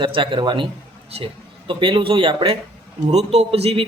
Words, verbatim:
ચર્ચા કરવાની છે. તો પહેલું જોઈએ આપણે મૃતોપજીવી